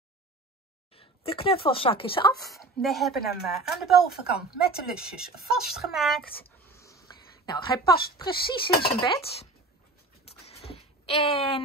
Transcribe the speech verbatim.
De knuffelzak is af. We hebben hem aan de bovenkant met de lusjes vastgemaakt. Nou, hij past precies in zijn bed. En